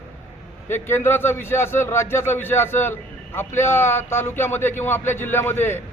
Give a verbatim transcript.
हे केंद्राचा विषय असेल, राज्याचा विषय असेल, आपल्या तालुक्यामध्ये किंवा आपल्या जिल्ह्यामध्ये